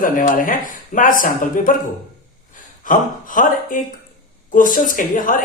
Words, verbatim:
करने वाले हैं मैथ सैंपल पेपर को। हम हर एक क्वेश्चंस के लिए हर